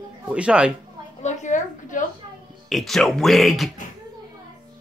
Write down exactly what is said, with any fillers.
What do you say? Like your hair, good job. It's a wig!